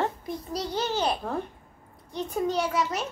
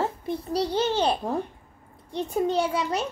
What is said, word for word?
পিকনিকে গিয়ে কিছু নিয়ে যাবে।